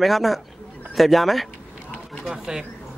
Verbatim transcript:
ไหมครับนะเสพยาไหมก็เสพ